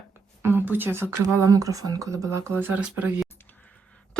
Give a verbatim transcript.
Мабуть, я закривала мікрофон, коли балакала, зараз перевірю.